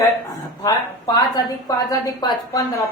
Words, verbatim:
पाच अधिक पाच अधिक पाच पंधरा